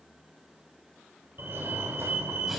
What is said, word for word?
(no speech)